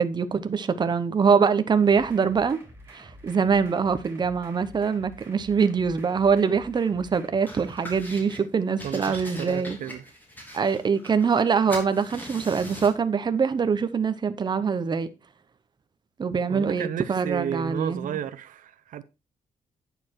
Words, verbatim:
دي وكتب الشطرنج، وهو بقى اللي كان بيحضر بقى زمان بقى، هو في الجامعة مثلا ما ك- مش فيديوز بقى، هو اللي بيحضر المسابقات والحاجات دي ويشوف الناس ما بتلعب دخلكش ازاي. كده. أي- كان هو لا هو ما دخلش مسابقات، بس هو كان بيحب يحضر ويشوف الناس هي بتلعبها ازاي وبيعملوا والله ايه، كان نفسي يتفرج من وانا عليها. صغير حد